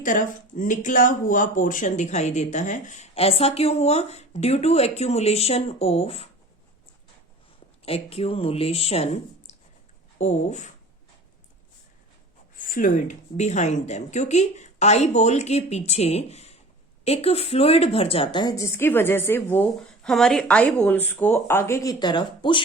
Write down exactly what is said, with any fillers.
तरफ निकला हुआ पोर्शन दिखाई देता है। ऐसा क्यों हुआ? Due to accumulation of accumulation of fluid behind them, क्योंकि आई बॉल के पीछे एक फ्लूइड भर जाता है जिसकी वजह से वो हमारी आई बॉल्स को आगे की तरफ पुश